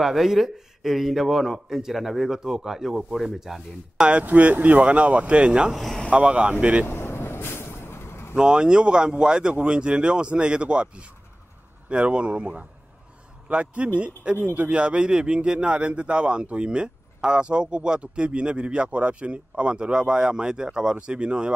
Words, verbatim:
Babeire erinde bono enchira na bego toka yogokora emechandende. Etwe libaga na abakenya abagambire. No nyi obugambi bwaite kurwenjirende yonse na igete kwapisho. Nero bono romuga. Lakini ebintu byabeire ebinge na rente tabantu ime agasoko bwatu kebine biri bya corruption abantu baba ya maite akabaruse bino